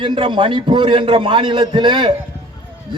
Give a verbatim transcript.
என்ற மணிப்பூர் என்ற மாநிலத்திலே